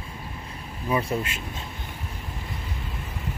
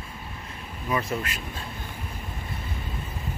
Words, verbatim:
North Ocean.